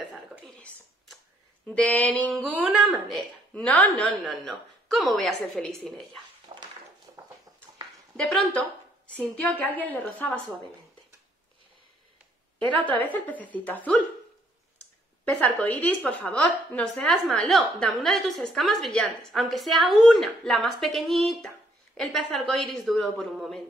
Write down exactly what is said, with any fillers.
arcoíris. De ninguna manera. No, no, no, no. ¿Cómo voy a ser feliz sin ella? De pronto, sintió que alguien le rozaba suavemente. Era otra vez el pececito azul. Pez arcoíris, por favor, no seas malo. Dame una de tus escamas brillantes, aunque sea una, la más pequeñita. El pez arcoíris dudó por un momento.